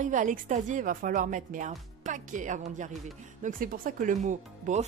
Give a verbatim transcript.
Arriver à l'extasier, il va falloir mettre mais un paquet avant d'y arriver. Donc c'est pour ça que le mot bof